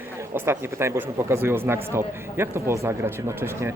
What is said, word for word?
Ostatnie pytanie, bo już mi pokazują znak stop. Jak to było zagrać jednocześnie